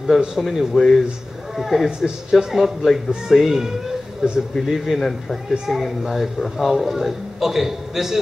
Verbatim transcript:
There are so many ways. It's, it's just not like the saying. Is it believing and practicing in life, or how? Like okay, this is.